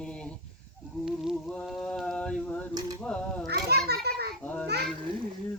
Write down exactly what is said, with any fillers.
குருவாய் வருவாய் அருள்